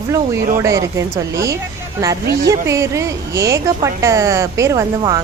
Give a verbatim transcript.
இவ்வளோ உயிரோடு இருக்குன்னு சொல்லி நிறைய பேர் ஏகப்பட்ட பேர் வந்து வாங்க